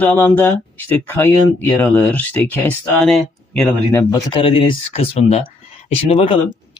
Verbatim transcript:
alanda işte kayın yer alır, işte kestane yer alır yine Batı Karadeniz kısmında. E şimdi bakalım